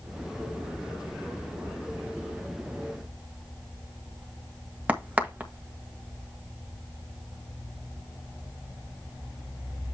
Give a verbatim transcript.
(no speech)